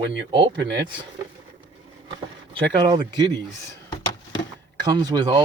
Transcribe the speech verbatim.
when you open it, check out all the goodies. Comes with all